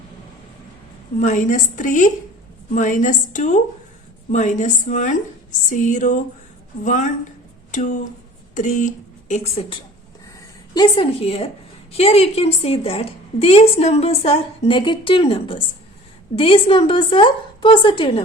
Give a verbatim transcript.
minus three, minus two, minus one, zero, one, two, three, et cetera. Listen here. Here you can see that these numbers are negative numbers. These numbers are positive numbers.